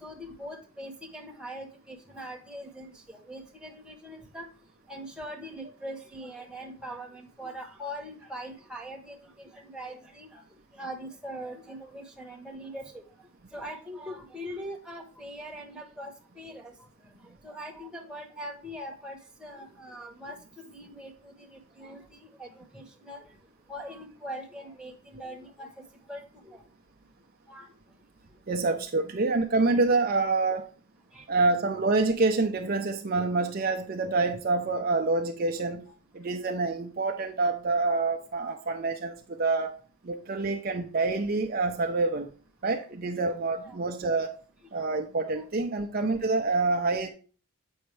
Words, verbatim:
So the both basic and higher education are the essential. Basic education is the ensure the literacy and empowerment for a all, while higher the education drives the uh, research, innovation, and the leadership. So I think to build a fair and a prosperous. So I think the world every efforts uh, uh, must be made to the reduce the educational or inequality and make the learning accessible to all. Yes, absolutely. And coming to the uh, uh, some low education differences mu- must has be the types of uh, low education. It is an important of the uh, fu- uh, foundations to the literally can daily uh, survival. Right? It is the mo- most uh, uh, important thing. And coming to the uh, high